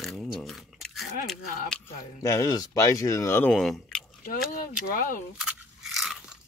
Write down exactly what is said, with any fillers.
Mm. That is not appetizing. Yeah, this is spicier than the other one. Those are gross.